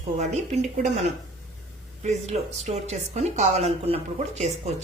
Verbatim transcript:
చేసుకోవాలి. పిండి కూడా మనం ఫ్రిడ్జ్లో స్టోర్ చేసుకొని కావాలనుకున్నప్పుడు కూడా చేసుకోవచ్చు.